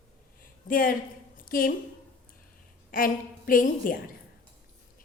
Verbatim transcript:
There came and playing there.